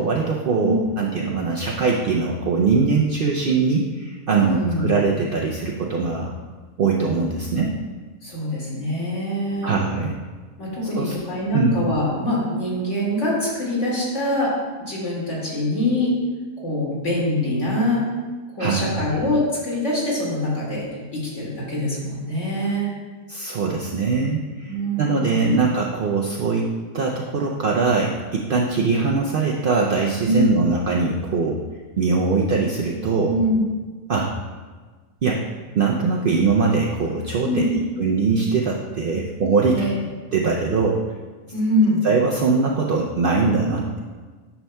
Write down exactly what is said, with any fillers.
割とこう、なんていうのかな、社会っていうのはこう人間中心にあうの作らん。れてたりすることが多いと思うんですね。そうですね。はい。ま、特そうすに都会なんかうん。は、ま、人間が作り出した自分たちに、こう便利な、こう社はい。会を作り出して、その中で生きてるだけですもんね。そうですね。うーなので、ん。なんかこう、そういったところから一旦切り離された大自然のうん。中にこう、身を置いたりすると、うん。あ、いや、なんとなく今までこう頂点に君臨してたって思いええ。てたけど、うん。実際はそんなことないんだなって。